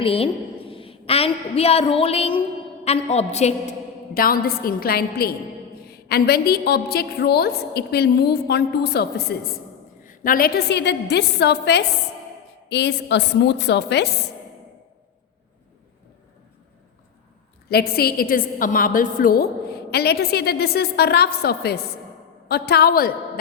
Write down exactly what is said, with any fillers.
plane and we are rolling an object down this inclined plane. And when the object rolls, it will move on two surfaces. Now let us say that this surface is a smooth surface. Let's say it is a marble floor, and let us say that this is a rough surface, a towel